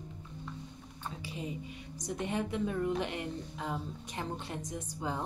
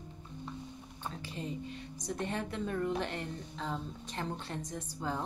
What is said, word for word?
Okay, so they have the marula and um, camel cleanser as well.